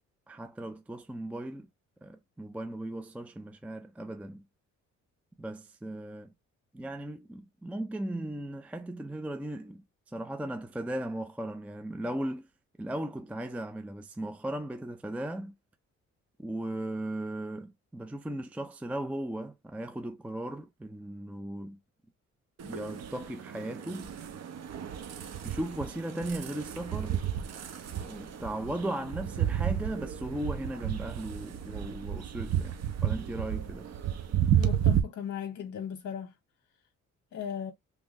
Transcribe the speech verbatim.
حتى لو تتواصلوا موبايل، آه، موبايل ما بيوصلش المشاعر ابدا. بس آه، يعني ممكن حتة الهجرة دي صراحة أنا أتفاداها مؤخرا. يعني الأول الأول كنت عايز أعملها، بس مؤخرا بقيت أتفاداها. وبشوف إن الشخص لو هو هياخد القرار إنه يرتقي بحياته، يشوف وسيلة تانية غير السفر تعوضه عن نفس الحاجة، بس وهو هنا جنب أهله و- وأسرته. يعني ولا أنت إيه رأيك كده؟ متفقة معاك جدا بصراحة. آه،